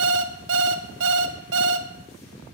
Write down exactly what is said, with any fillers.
(no speech)